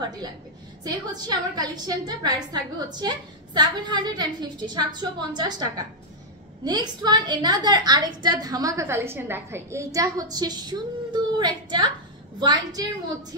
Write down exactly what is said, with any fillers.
Forty লাগবে। সেই হচ্ছে আমার কালেকশনটা, প্রাইস থাকবে হচ্ছে সেভেন হান্ড্রেড ফিফটি, সাতশো পঞ্চাশ টাকা। নেক্সট ওয়ান এনাদার আরেকটা ধামাকা কালেকশন দেখাই। এইটা হচ্ছে সুন্দর একটা হোয়াইটের মধ্যে